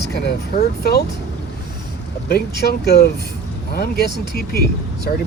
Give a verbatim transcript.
kind of herd felt. A big chunk of, I'm guessing T P. Sorry to